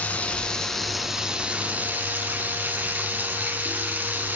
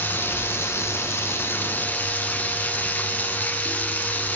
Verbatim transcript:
(no speech)